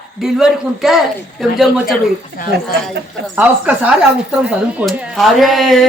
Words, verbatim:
డెలివరీకి ఉంటే ఒక్కసారి ఆ ఉత్తరం చదువుకోండి. అరే